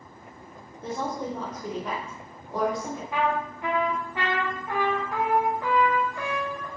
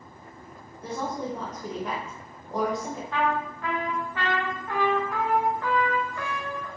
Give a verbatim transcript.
There's also a box with a rat or something.